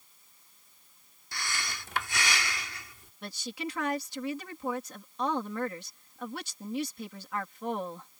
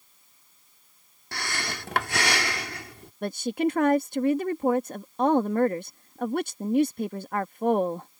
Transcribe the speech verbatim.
But she contrives to read the reports of all the murders, of which the newspapers are full.